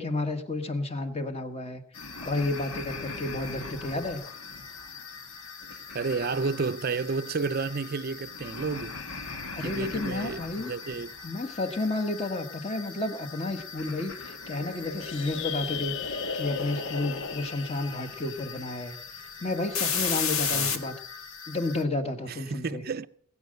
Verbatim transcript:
कि हमारा स्कूल शमशान पे बना हुआ है और ये बातें कर करके बहुत डरते थे, याद है? अरे यार वो तो होता है, वो तो बच्चों को डराने के लिए करते हैं लोग कि अरे पेट लेकिन मैं में भाई, जैसे। मैं सच में मान लेता था, पता है, मतलब अपना स्कूल भाई, क्या है ना कि जैसे सीनियर्स बताते थे कि अपना स्कूल वो शमशान घाट के ऊपर बना है, मैं भाई सच में मान लेता था, उसके बाद एकदम डर जाता था सुन सुन के।